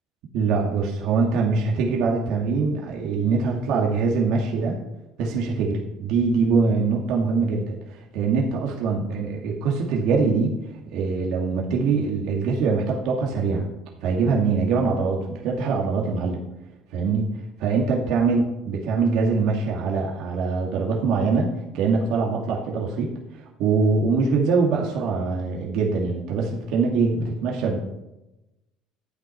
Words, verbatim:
لا بص، هو انت مش هتجري بعد التمرين، النت هتطلع على جهاز المشي ده، بس مش هتجري. دي دي بو- نقطة مهمة جدا. لأن أنت أصلا آه، قصة الجري دي، آه، لو ما بتجري ال- الجسم بيبقى محتاج طاقة سريعة. فهيجيبها منين؟ هيجيبها من العضلات، فأنت كده بتحرق عضلات يا معلم. فاهمني؟ فأنت بتعمل بتعمل جهاز المشي على على درجات معينة، كأنك طالع مطلع كده بسيط. و- ومش بتزود بقى السرعة جدا، يعني أنت بس كأنك إيه بتتمشى.